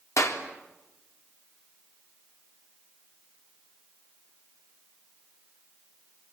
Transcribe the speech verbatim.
(no speech)